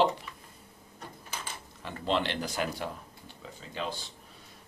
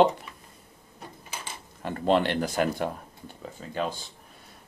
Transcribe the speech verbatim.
and one in the center. Everything else